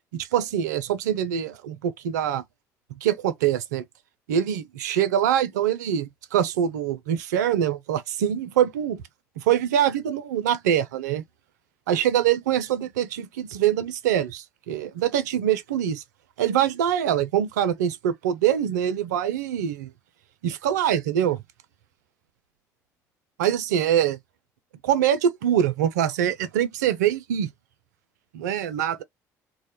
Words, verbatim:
E, tipo assim, é só pra você entender um pouquinho da, do que acontece, né? Ele chega lá, então ele descansou do, do inferno, né? Vou falar assim, e foi, pro, foi viver a vida no, na Terra, né? Aí chega lá, ele conhece uma detetive que desvenda mistérios, que é detetive mesmo de polícia. Aí ele vai ajudar ela, e como o cara tem superpoderes, né? Ele vai e, e fica lá, entendeu? Mas assim, é comédia pura, vamos falar assim, é, é trem pra você ver e rir. Não é nada.